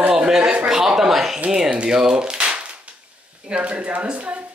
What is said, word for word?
Oh man, it popped on my hand, yo. You gonna put it down this time?